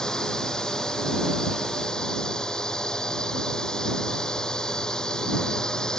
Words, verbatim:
(no speech)